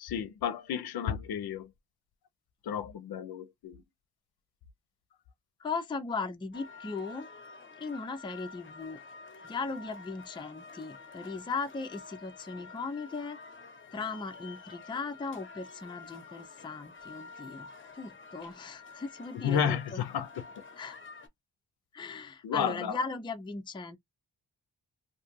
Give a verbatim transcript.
Sì, Pulp Fiction anche io. Troppo bello quel film. Cosa guardi di più in una serie ti vu? Dialoghi avvincenti, risate e situazioni comiche, trama intricata o personaggi interessanti? Oddio, tutto. Si può dire Eh, tutto. esatto. Allora, Guarda, dialoghi avvincenti.